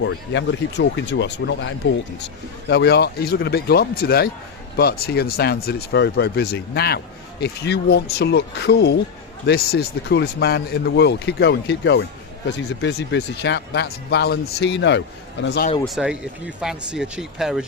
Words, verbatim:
Worry, you haven't got to keep talking to us, we're not that important. There we are. He's looking a bit glum today, but he understands that it's very, very busy. Now, if you want to look cool, this is the coolest man in the world. Keep going, keep going, because he's a busy, busy chap. That's Valentino. And as I always say, if you fancy a cheap pair of